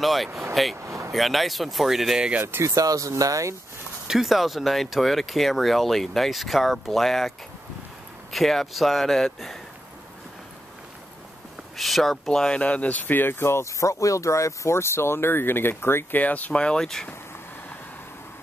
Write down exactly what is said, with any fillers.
Illinois. Hey, I got a nice one for you today. I got a two thousand nine Toyota Camry L E. Nice car, black, caps on it, sharp line on this vehicle. It's front wheel drive, four cylinder. You're going to get great gas mileage.